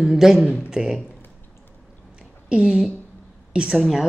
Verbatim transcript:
y, y soñador.